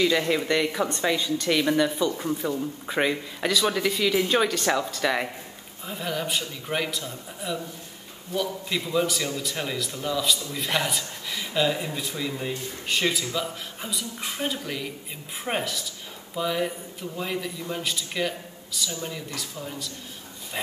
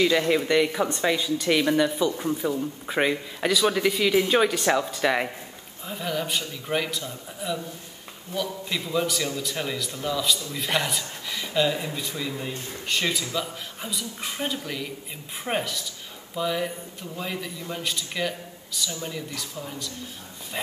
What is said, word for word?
Here with the conservation team and the Fulcrum Film crew. I just wondered if you'd enjoyed yourself today. I've had an absolutely great time. Um, what people won't see on the telly is the laughs that we've had uh, in between the shooting, but I was incredibly impressed by the way that you managed to get so many of these finds